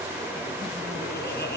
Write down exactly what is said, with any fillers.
(no speech)